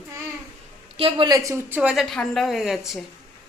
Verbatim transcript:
কে বলেছে উচ্চ বাজার ঠান্ডা হয়ে গেছে?